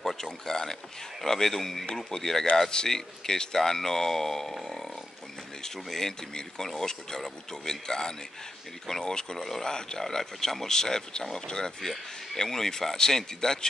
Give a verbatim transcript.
Qua c'è un cane, allora vedo un gruppo di ragazzi che stanno con gli strumenti, mi riconosco, già avrò avuto vent'anni, mi riconoscono, allora ah, ciao, dai, facciamo il selfie, facciamo la fotografia, e uno mi fa, senti, dacci